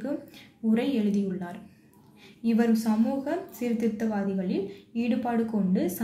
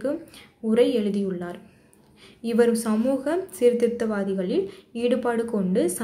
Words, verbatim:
உரை எழுதியுள்ளார். இவர் சமூக சீர்திருத்தவாதிகளில் ஈடுபாடு கொண்டு